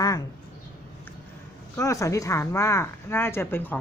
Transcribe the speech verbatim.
างก็สันนิษฐานว่าน่าจะเป็นของ